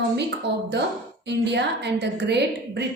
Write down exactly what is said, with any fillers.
economic of the India and the Great Britain.